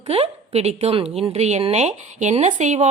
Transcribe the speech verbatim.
பிடிக்கும். இன்று என்னை என்ன செய்வாள்?